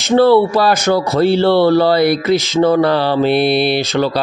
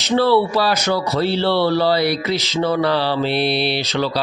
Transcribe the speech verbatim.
কৃষ্ণ উপাসক হইল লয় কৃষ্ণ নামে। শ্লোক